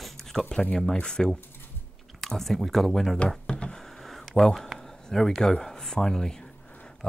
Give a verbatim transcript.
It's got plenty of mouthfeel. I think we've got a winner there. Well, there we go, finally.